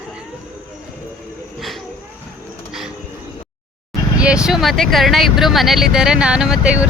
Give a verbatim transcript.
ಯಶು ಮತ್ತು ಕರ್ಣ ಇಬ್ಬರು ಮನೇಲಿದ್ದಾರೆ. ನಾನು ಮತ್ತು ಇವರು